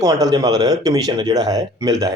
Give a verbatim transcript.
Quintal ਦੇ ਮਗਰ commission ਜਿਹੜਾ ਹੈ ਮਿਲਦਾ ਹੈ।